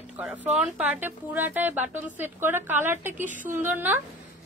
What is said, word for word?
করা, ফ্রন্ট পার্টে পুরাটাই বাটন সেট করা। কালারটা কি সুন্দর না,